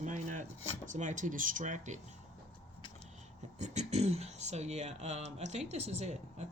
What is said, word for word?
Might not, somebody too distracted. So yeah, um, I think this is it. I